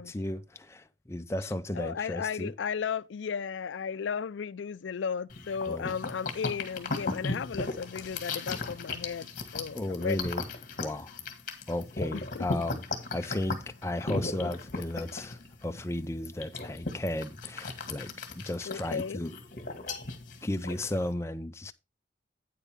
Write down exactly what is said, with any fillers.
you? Is that something that oh, interests I, I, you? I love, yeah, I love riddles a lot. So oh. um, I'm in, I'm game, and I have a lot of riddles at the back of my head. So oh, really? Wow. Okay. Um, I think I also have a lot of riddles that I can, like, just okay. try to give you some and just